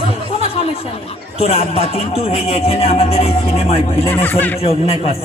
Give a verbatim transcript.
কোনো সমস্যা নেই। তোর আব্বা কিন্তু এই এখানে আমাদের এই সিনেমায় ভিলেনের চরিত্রে অভিনয় করছে।